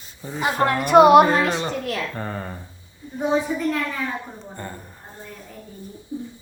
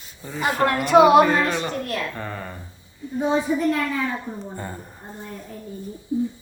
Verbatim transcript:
dosa തിന്നാനാണ്